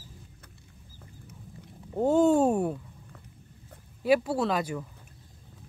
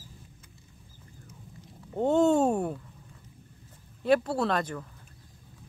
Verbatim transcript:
오, 예쁘군 아주.